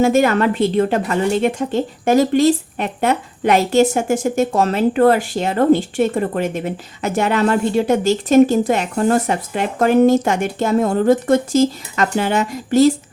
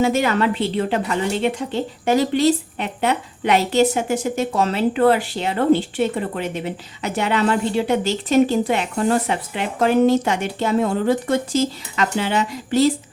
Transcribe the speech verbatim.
আপনাদের আমার ভিডিওটা ভালো লেগে থাকে তাহলে প্লিজ একটা লাইকের সাথে সাথে কমেন্টও আর শেয়ারও নিশ্চয়ই করে করে দেবেন। আর যারা আমার ভিডিওটা দেখছেন কিন্তু এখনও সাবস্ক্রাইব করেননি তাদেরকে আমি অনুরোধ করছি আপনারা প্লিজ